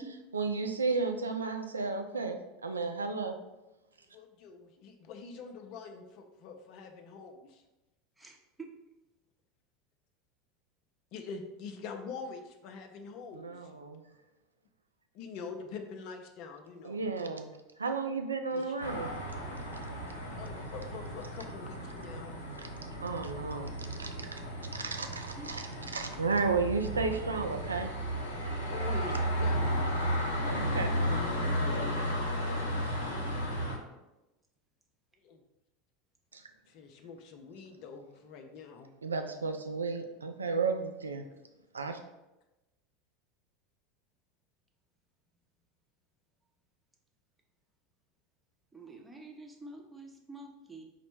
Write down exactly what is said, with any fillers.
When you see him, tell him I said okay. I mean, hello. Will do. He, but he's on the run for, for, for having hoes. he, he got warrants for having hoes. No. You know, the pimping lifestyle, you know. Yeah. How long you been on the run? Oh, for, for, for a couple of weeks now. Oh, no. All right, well, you stay strong, okay? Oh, yeah. Okay. Finna smoke some weed, though, right now. You about to smoke some weed? Okay, roll with then. All right. Be ready to smoke with Smokey.